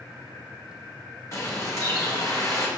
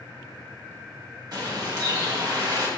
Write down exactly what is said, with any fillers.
(no speech)